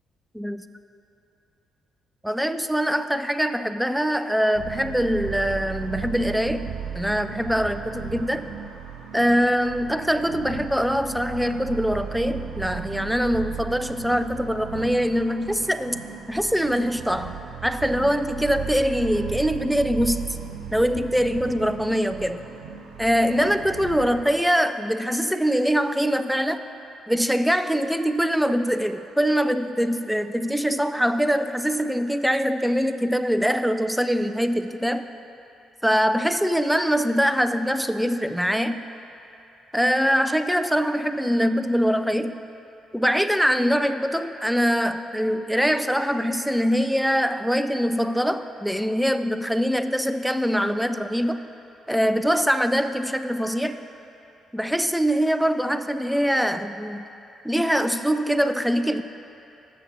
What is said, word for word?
بس والله بص، هو انا اكتر حاجه بحبها أه بحب ال آه، بحب القرايه. انا بحب اقرا الكتب جدا. أم، اكتر كتب بحب اقراها بصراحه هي الكتب الورقيه. لا يعني انا ما بفضلش بصراحه الكتب الرقميه، لان بحس بحس ان ملهاش طعم. عارفه اللي هو انت كده بتقري كانك بتقري بوست لو انت بتقري كتب رقميه وكده. آه انما الكتب الورقيه بتحسسك ان ليها قيمه فعلا. بتشجعك انك انت كل ما بت... كل ما بتفتشي صفحه وكده بتحسسك انك انت عايزه تكملي الكتاب للاخر وتوصلي لنهايه الكتاب. فبحس ان الملمس بتاعها ذات نفسه بيفرق معايا. آه عشان كده بصراحة بحب الكتب الورقية. وبعيدا عن نوع الكتب، أنا القراية بصراحة بحس إن هي هوايتي المفضلة، لأن هي بتخليني أكتسب كم معلومات رهيبة. آه بتوسع مداركي بشكل فظيع. بحس إن هي برضو عارفة إن هي ليها أسلوب كده بتخليكي